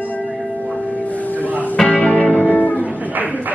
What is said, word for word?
(no speech)